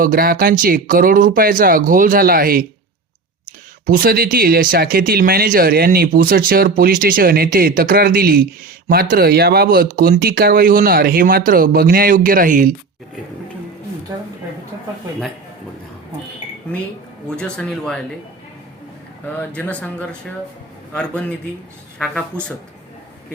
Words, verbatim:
ग्राहकांचे करोडो रुपयाचा घोळ झाला आहे. पुसद येथील शाखेतील मॅनेजर यांनी पुसद शहर पोलीस स्टेशन येथे तक्रार दिली. मात्र याबाबत कोणती कारवाई होणार हे मात्र बघण्यायोग्य राहील. मी ओजस अनिल वाळले, जनसंघर्ष अर्बन निधी शाखा पुसद